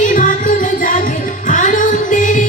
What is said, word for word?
মাতুল জাগে আনন্দে